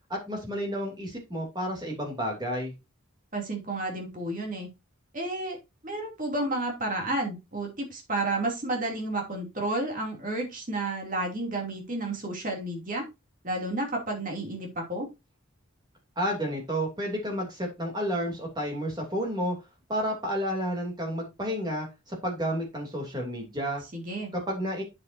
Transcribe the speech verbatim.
at mas malinaw ang isip mo para sa ibang bagay. Pansin ko nga din po yun eh. Eh, meron po bang mga paraan o tips para mas madaling makontrol ang urge na laging gamitin ng social media? Lalo na kapag naiinip ako? Ah, ganito. Pwede kang mag-set ng alarms o timer sa phone mo para paalalahanan kang magpahinga sa paggamit ng social media. Sige. Kapag, nai-